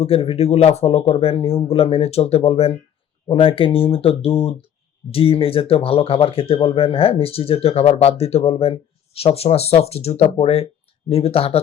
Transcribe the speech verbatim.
ফেসবুকের ভিডিওগুলো ফলো করবেন, নিয়মগুলো মেনে চলতে বলবেন, ওনাকে নিয়মিত দুধ, ডিম এই জাতীয় ভালো খাবার খেতে বলবেন, হ্যাঁ মিষ্টি জাতীয় খাবার বাদ দিতে বলবেন, সবসময় সফট জুতা পরে নিয়মিত হাঁটা